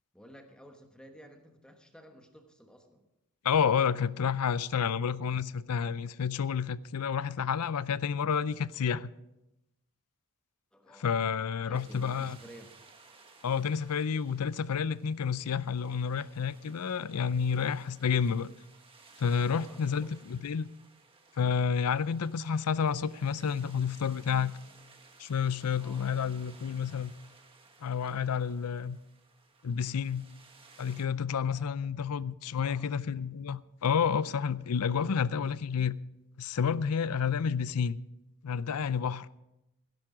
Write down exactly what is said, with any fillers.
بقول لك اول سفريه دي يعني انت كنت رايح تشتغل مش تفصل اصلا. اه اه كانت رايحة اشتغل. انا بقول لك انا سافرتها يعني سافرت شغل كانت كده وراحت لحالها، بعد كده تاني مرة دي كانت سياحة. طب اه فرحت برضه تاني بقى. سفريه. اه تاني سفرية دي وتالت سفرية الاتنين كانوا سياحة، اللي هو انا رايح هناك كده يعني رايح استجم بقى. فرحت اه نزلت في اوتيل. فعارف انت بتصحى الساعة سبعة الصبح مثلا، تاخد الفطار بتاعك شوية وشوية، تقوم قاعد اه على البول مثلا أو قاعد على ال- البسين. بعد كده تطلع مثلا تاخد شوية كده في بصراحه. الأوضة. اه اه بصراحة الأجواء في الغردقة ولكن غير. بس برضه هي الغردقة مش بسين، الغردقة يعني بحر.